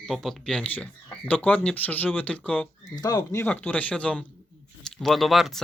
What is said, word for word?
po podpięcie. Dokładnie przeżyły tylko dwa ogniwa, które siedzą w ładowarce.